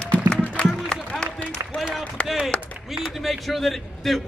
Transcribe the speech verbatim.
So regardless of how things play out today, we need to make sure that, it, that